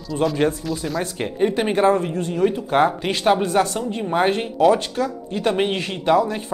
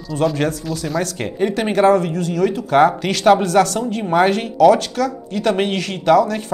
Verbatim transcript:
nos objetos que você mais quer. Ele também grava vídeos em oito K, tem estabilização de imagem ótica e também digital, né, que